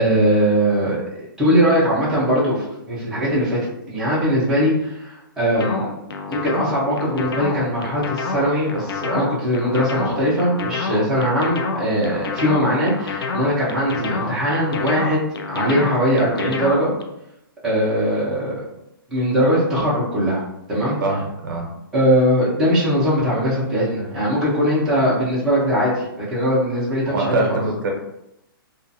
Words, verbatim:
أه... تقولي رأيك عامة برضو في في الحاجات اللي فاتت. يعني أنا بالنسبة لي أم، يمكن أصعب موقف بالنسبة لي كان مرحلة الثانوي، بس أنا كنت في مدرسة مختلفة مش ثانوي عام. أه، فيما معناه إن أنا كان عندي امتحان واحد عليه حوالي أربعين درجة، أه، من درجات التخرج كلها. تمام. فاهمك اه. أه، ده مش النظام بتاع المدرسة بتاعتنا. يعني ممكن يكون أنت بالنسبة لك ده عادي، لكن أنا بالنسبة لي ده مش عادي وقتها انت خالص. كنت